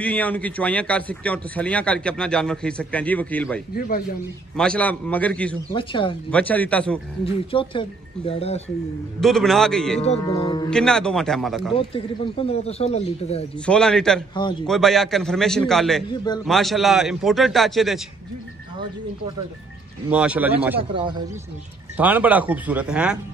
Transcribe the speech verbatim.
यहाँ उनकी चुवाइयाँ कर सकते हैं और तसलियां करके अपना जानवर खरीद सकते हैं। जी वकील भाई जी भाई जान माशाल्लाह मगर की सु बच्चा बच्चा दीता सु जी चौथे बेड़ा सु दूध बना गई है कितना दो टाइम का दूध तकरीबन पंद्रह तो सोलह लीटर है जी सोलह लीटर हाँ जी कोई भाई आ कंफर्मेशन कर ले माशाल्लाह इंपोर्टेड टच है जी हां जी इंपोर्टेड माशाल्लाह जी माशाल्लाह थान बड़ा खूबसूरत है।